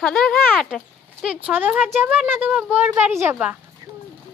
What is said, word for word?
সদরঘাট তুই সদরঘাট যাবা না তোমার বউর বাড়ি যাবা?